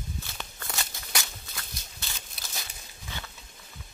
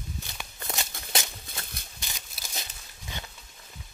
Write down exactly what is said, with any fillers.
(no speech)